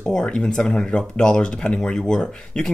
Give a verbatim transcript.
or even seven hundred dollars depending where you were. You can